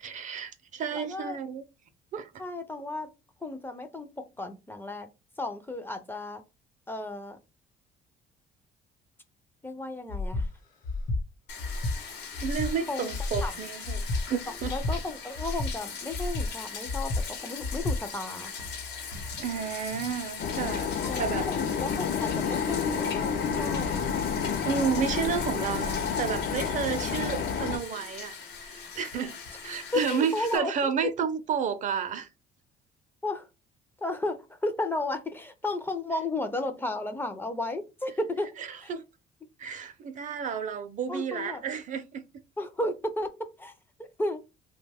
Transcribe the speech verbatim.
ใช่ใช่แล้วก็ใช่ตรงว่าคงจะไม่ตรงปกก่อนอย่างแรกสองคืออาจจะเอ่อเรียกว่ายังไงอะเรื่องไม่คงตรงปกต้องถามนี่ค่ะสองก็ก็คงก็คงจะไม่ใช่ถึงขนาดไม่ชอบแต่ก็คงไม่ถูกไม่ถูกชะตาค่ะอ่าค่ะใช่แต่แบบก็ก็คงอาจจะไม่ไม่รู้สึกว่าใช่เออไม่ใช่เรื่องของเราแต่แบบเฮ้ยเธอชื่อสโนไวท์อ่ะเธอไม่แต่เธอไม่ตรงปกอ่ะก็ก็จะเอาไว้ต้องคงมองหัวจะหลดเท้าแล้วถามเอาไว้ ไม่ได้เราเราบูบี้แล้ว คงแบบ